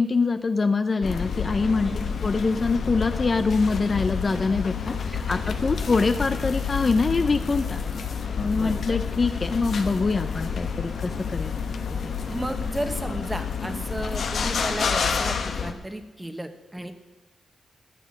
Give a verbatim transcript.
Paintings आता जमा झाले ना, की आई म्हणते, की "थोड्या दिवसांनी तुलाच या रूममध्ये राहायला जागा नाही भेटणार. आता तू थोडेफार तरी का होईना हे विकून टाक." मी म्हटलं, "ठीक आहे, मग बघूया आपण काहीतरी कसं करायचं ते." मग जर समजा असं तुम्ही त्याला व्यवसायात रूपांतरित केलंत आणि